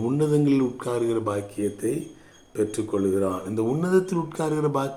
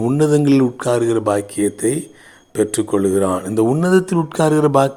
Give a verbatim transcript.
உன்னதங்களில் உட்காருகிற பாக்கியத்தை பெற்றுக்கொள்கிறான். இந்த உன்னதத்தில் உட்காருகிற பாக்கியம்